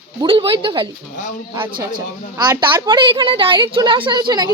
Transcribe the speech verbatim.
বুড়ির বৈদ্য খালি। আচ্ছা আচ্ছা, আর তারপরে এখানে ডাইরেক্ট চলে আসা হয়েছে নাকি?